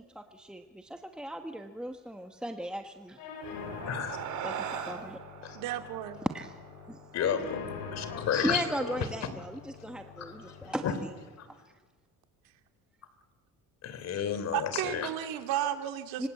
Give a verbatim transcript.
talking shit, bitch. That's okay. I'll be there real soon. Sunday, actually. That boy. Yeah, it's crazy. He ain't gonna join back though. We just gonna have to. We just have to leave. Hell no. I can't believe Bob really just